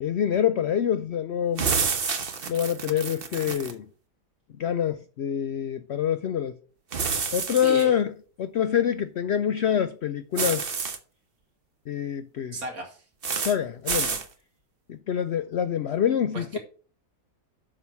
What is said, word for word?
es dinero para ellos, o sea, no, no van a tener este, ganas de parar haciéndolas. Otra, sí. otra serie que tenga muchas películas, eh, pues... Saga. Saga, y pues las de, las de Marvel en pues sí. Que...